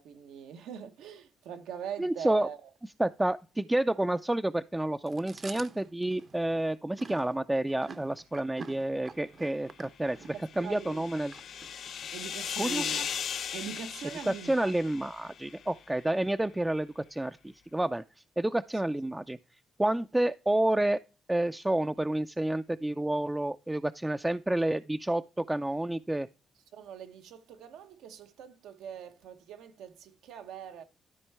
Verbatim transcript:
quindi Penso, francamente aspetta, ti chiedo come al solito perché non lo so, un insegnante di, eh, come si chiama la materia alla scuola medie che, che tratteresti? Perché ha cambiato nome nel... Scusa? educazione, educazione Educazione all'immagine. all'immagine. Ok, dai, ai miei tempi era l'educazione artistica, va bene. Educazione all'immagine. Quante ore eh, sono per un insegnante di ruolo educazione? Sempre le diciotto canoniche? Sono le diciotto canoniche, soltanto che praticamente anziché avere